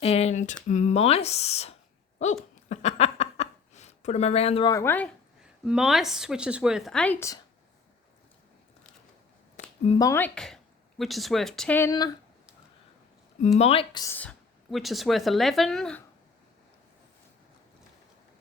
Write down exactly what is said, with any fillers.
and mice. Oh, put them around the right way. Mice, which is worth eight. Mike, which is worth ten. Mike's, which is worth eleven.